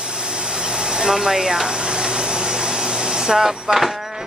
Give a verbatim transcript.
mamaya sa bar